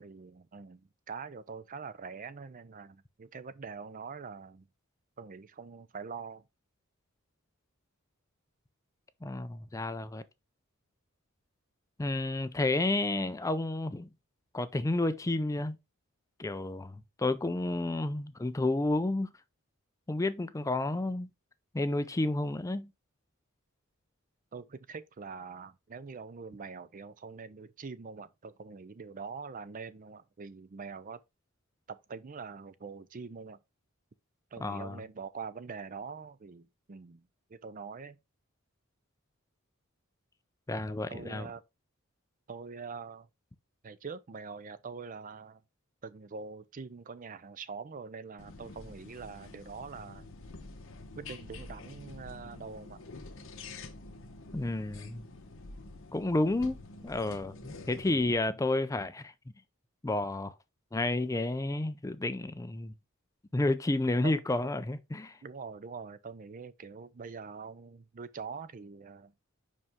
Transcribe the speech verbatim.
Thì ừ, cá chỗ tôi khá là rẻ nữa, nên là những cái vấn đề ông nói là tôi nghĩ không phải lo. Ừ, ra là vậy. Ừ, thế ông có tính nuôi chim chưa? Kiểu tôi cũng hứng thú, không biết có nên nuôi chim không nữa. Tôi khuyến khích là nếu như ông nuôi mèo thì ông không nên nuôi chim ông ạ. Tôi không nghĩ điều đó là nên ông ạ, vì mèo có tập tính là vồ chim ông ạ. Tôi nghĩ ông Ờ, nên bỏ qua vấn đề đó, vì ừ, như tôi nói ấy, bản ra thân vậy tôi ra vậy. ờ, tôi ờ, ngày trước mèo nhà tôi là từng vồ chim có nhà hàng xóm rồi, nên là tôi không nghĩ là điều đó là quyết định đúng đắn ờ, đâu ông ạ. Ừ, cũng đúng. Ờ, thế thì à, tôi phải bỏ ngay cái dự định nuôi chim nếu như Đâu, có rồi. đúng rồi đúng rồi, tôi nghĩ kiểu bây giờ ông nuôi chó thì ờ,